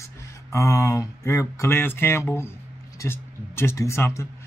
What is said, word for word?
Um, Calais Campbell, just just do something.